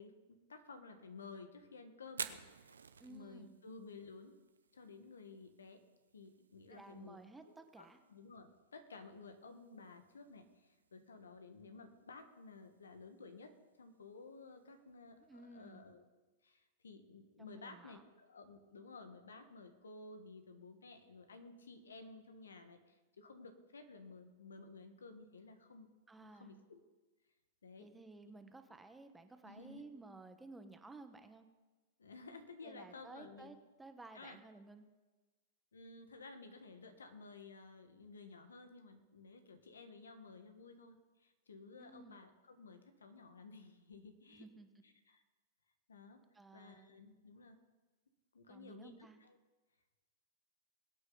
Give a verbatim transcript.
Tác phong là phải mời trước khi ăn cơm. Mời Ừm. từ người lớn cho đến người bé thì nghĩ là Là phải mời mời hết tất cả. đúng rồi, tất cả mọi người, ông bà trước này, rồi sau đó đến nếu mà bác là là lớn tuổi nhất trong số các, ơ, Ừm. ờ, thì, ừm, Trong mời dòng bác này, họ. ờ, đúng rồi, mời bác, mời cô dì, rồi bố mẹ, rồi anh chị em trong nhà này, chứ không được phép là mời mời mọi người ăn cơm, như thế là không không À. lịch sự. Vậy Đấy. thì mình có phải bạn có phải mời cái người nhỏ hơn bạn hông? Tất nhiên Hay là là không tới rồi, tới mình tới vai bạn à. thôi là ngưng? Ừm, thật ra là mình có thể lựa chọn mời, ờ, người nhỏ hơn, nhưng mà đấy là, kiểu, chị em với nhau mời cho vui thôi, chứ ông Ừm. bà cũng không mời các cháu nhỏ làm gì. Đó, và Ờ. đúng rồi, cũng có Còn gì nhiều nữa kỷ hông niệm ta? hay.